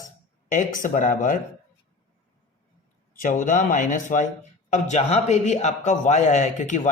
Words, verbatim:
X बराबर चौदह minus Y. अब जहां पे भी आपका y आया है, क्योंकि